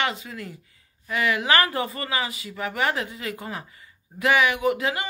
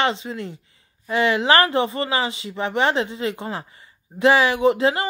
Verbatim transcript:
house finish uh, land of ownership, I be how they call am. They go, they no